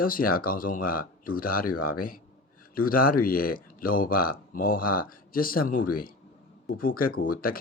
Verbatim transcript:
ကြောက်စရာအကောင်းဆုံးကလူသားတွေပါပဲလူသားတွေရဲ့လောဘမောဟရက်စက်မှုတွေဥပုကက်ကိုတက်